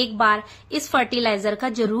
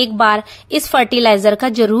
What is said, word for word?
एक बार इस फर्टिलाइजर का जरूर